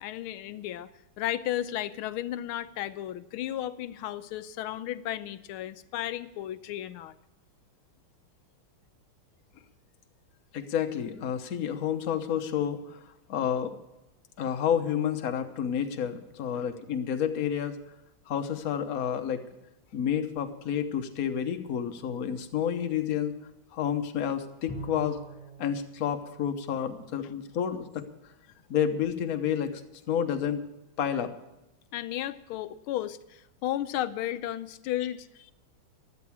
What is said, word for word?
And in India, writers like Rabindranath Tagore grew up in houses surrounded by nature, inspiring poetry and art. Exactly. Uh, see, homes also show uh, uh, how humans adapt to nature. So, like in desert areas, houses are uh, like made of clay to stay very cool. So, in snowy regions, homes may have thick walls and sloped roofs, or so so that they're built in a way like snow doesn't pile up. And near co- coast, homes are built on stilts